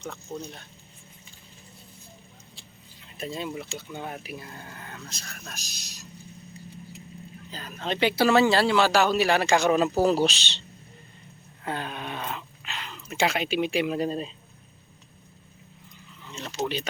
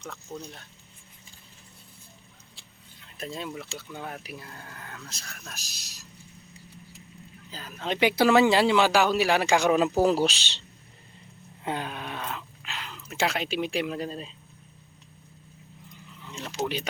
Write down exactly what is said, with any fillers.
bulaklak po nila. Kita nyo yung bulaklak ng ating uh, masanas. Yan. Ang epekto naman yan, yung mga dahon nila nagkakaroon ng punggos. Uh, nagkakaitim-itim na ganun eh. Yan lang po ulit.